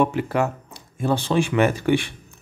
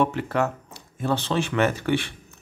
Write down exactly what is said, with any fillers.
aplicar relações métricas